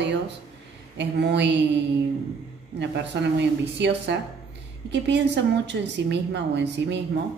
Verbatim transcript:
es muy una persona muy ambiciosa y que piensa mucho en sí misma o en sí mismo.